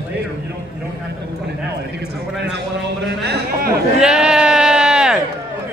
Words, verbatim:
Later, you don't, you don't have to open it now. I think it's open it now. I want to open it now. Yeah!